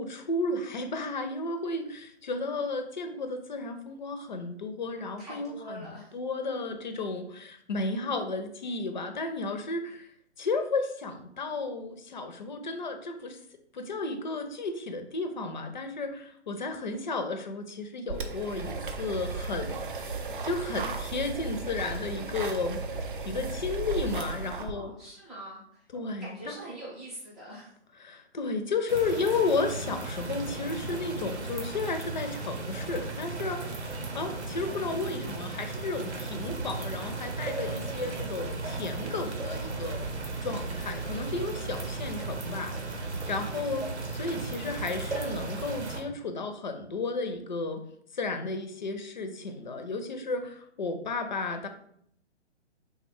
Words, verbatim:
出来吧，因为会觉得见过的自然风光很多，然后会太有很多了。多的这种美好的记忆吧。但是你要是其实会想到小时候真的这不是不叫一个具体的地方吧，但是我在很小的时候其实有过一次很就很贴近自然的一个一个经历嘛，然哦，后是吗？对，感觉是很有意思的。对，就是因为我小时候其实是那种，就是虽然是在城市，但是啊，其实不知道为什么还是这种平房，然后还带着一些这种田埂的一个状态，可能是一个小县城吧。然后，所以其实还是能够接触到很多的一个自然的一些事情的，尤其是我爸爸当